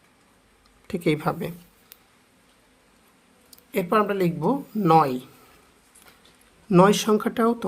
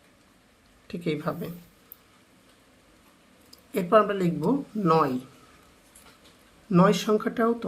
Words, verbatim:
ঠিক এইভাবে। এরপর আমরা লিখব নয়। নয় সংখ্যাটাও